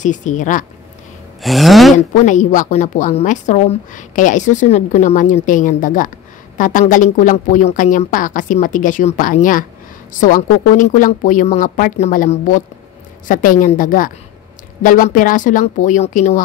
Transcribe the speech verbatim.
sisira. So, ayan po, naiwa ko na po ang mushroom, kaya isusunod ko naman yung tengang daga. Tatanggalin ko lang po yung kanyang paa kasi matigas yung paa niya. So, ang kukunin ko lang po yung mga part na malambot sa tengang daga. Dalawang piraso lang po yung kinuha